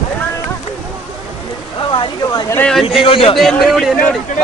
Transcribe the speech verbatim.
എന്നോട് എന്നോട്